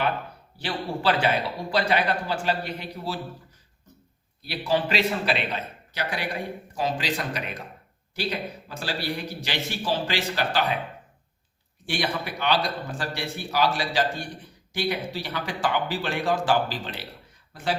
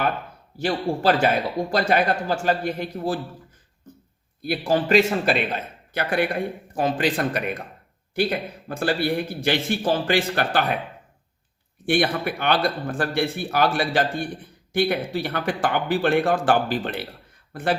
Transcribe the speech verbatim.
ये ऊपर जाएगा, ऊपर जाएगा तो मतलब ये है कि वो ये कॉम्प्रेशन करेगा। ये क्या करेगा? ये कॉम्प्रेशन करेगा। ठीक है, मतलब ये है कि जैसी कॉम्प्रेस करता है ये यहाँ पे आग, मतलब जैसी आग लग जाती है, ठीक है, तो यहाँ पे ताप भी बढ़ेगा और दाब भी बढ़ेगा। मतलब